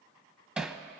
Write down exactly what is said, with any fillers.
(no speech)